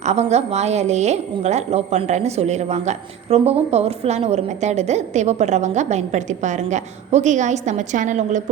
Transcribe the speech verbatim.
அவங்க வாயாலேயே உங்களை லவ் பண்ணுறேன்னு சொல்லிடுவாங்க. ரொம்பவும் பவர்ஃபுல்லான ஒரு மெத்தட் இது. தேவைப்படுறவங்க பயன்படுத்தி பாருங்கள். ஓகே காய்ஸ், நம்ம சேனல் உங்களுக்கு